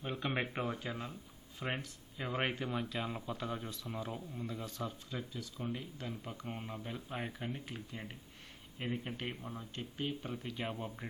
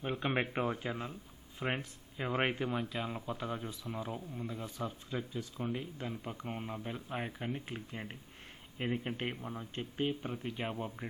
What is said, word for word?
Welcome back to our channel. Friends, ఎవరైతే మన channel కొత్తగా చూస్తున్నారో ముందుగా సబ్స్క్రైబ్ చేసుకోండి. దాని పక్కన ఉన్న బెల్ ఐకాన్ని క్లిక్ చేయండి. ఎందుకంటే మనం చెప్పే ప్రతి జాబ్ అప్డేట్